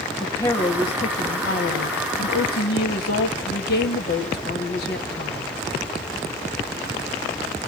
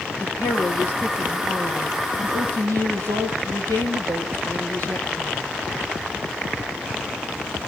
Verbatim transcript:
The terror was taking however, and Otani resolved to regain the boat while he was rescued.